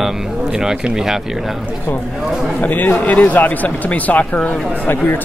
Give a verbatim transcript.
Um, you know, I couldn't be happier now. Cool. I mean, it, it is obvious. I mean, to me, soccer, like we were